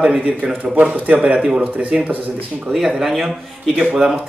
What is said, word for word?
permitir que nuestro puerto esté operativo los trescientos sesenta y cinco días del año y que podamos